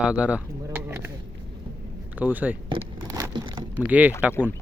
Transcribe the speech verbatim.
आगारा कौस आहे मग घे टाकून.